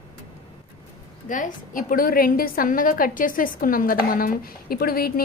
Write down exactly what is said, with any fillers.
Guys ఇప్పుడు రెండు సన్నగా కట్ చేసేసుకున్నాం కదా మనం. ఇప్పుడు వీటిని